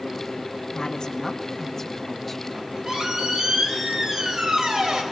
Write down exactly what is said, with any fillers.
That is rough. That's rough.